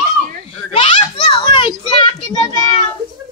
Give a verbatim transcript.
That's what we're talking about.